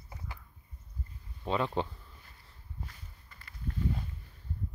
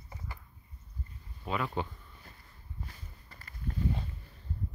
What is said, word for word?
Ora qua.